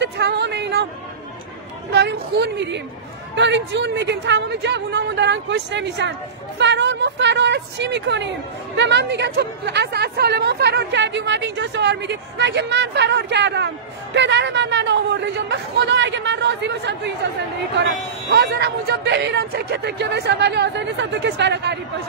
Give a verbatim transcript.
تمام اینا داریم خون میدیم، داریم جون میدیم، تمام جوونامون دارن کشته میشن. فرار ما فرار از چی میکنیم؟ به من میگن تو از از طالبان فرار کردی اومدی اینجا شعار میدی. مگه من فرار کردم؟ پدر من من آورده اینجا. به خدا اگه من راضی باشم تو اینجا زندگی کنم حاضرم اونجا بمیرم تکه تکه بشم، ولی حاضر نیستم تو کشور غریب باشم.